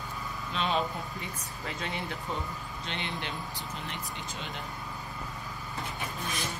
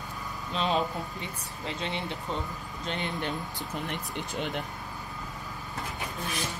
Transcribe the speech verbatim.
Now I'll complete by joining the curve, joining them to connect each other. Mm-hmm.